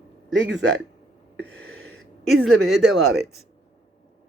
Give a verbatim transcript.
Ne güzel. İzlemeye devam et.